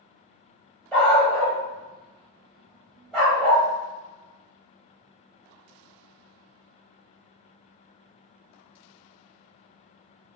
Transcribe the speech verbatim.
(no speech)